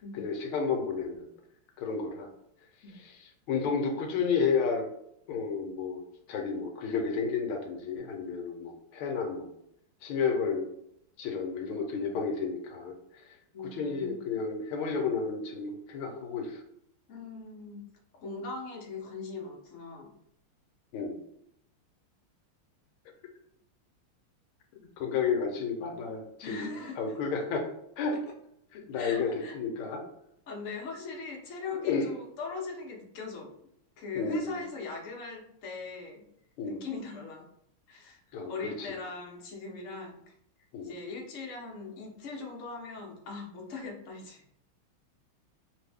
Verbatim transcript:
그냥 시간만 보내는 그런 거라. 운동도 꾸준히 해야 어, 뭐 자기 뭐 근력이 생긴다든지 아니면 뭐 폐나 뭐 심혈관 질환 뭐 이런 것도 예방이 되니까 꾸준히 그냥 해보려고 나는 지금 생각하고 있어. 음, 건강에 되게 관심이 많구나. 응. 건강에 관심이 많아 지금. 아, 그가 나이가 됐으니까. 아, 근데 확실히 체력이 응. 좀 떨어지는 게 느껴져. 그 응. 회사에서 야근할 때 응. 느낌이 달라. 어, 어릴 그렇지. 때랑 지금이랑 응. 이제 일주일에 한 이틀 정도 하면 아 못하겠다 이제.